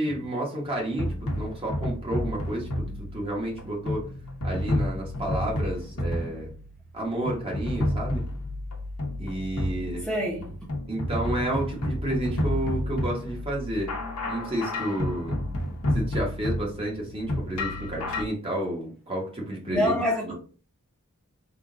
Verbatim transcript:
mostra um carinho, tipo, tu não só comprou alguma coisa, tipo, tu, tu realmente botou ali na, nas palavras é, amor, carinho, sabe? E... Sei. Então é o tipo de presente que eu, que eu gosto de fazer. Não sei se tu, se tu já fez bastante assim, tipo, presente com cartinha e tal, qual tipo de presente? Não, mas eu tô...